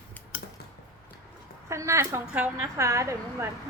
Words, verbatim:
ขนาดของเขานะคะเดี๋ยวนุ่นวัดให้